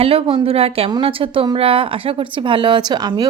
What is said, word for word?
Hello বন্ধুরা, কেমন আছো তোমরা? আশা করছি ভালো আছো। আমিও